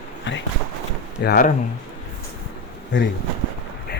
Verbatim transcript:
అరే రారా నువ్వు? అరే